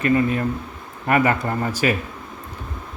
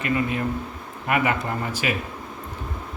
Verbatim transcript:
બાકીનો નિયમ આ દાખલામાં છે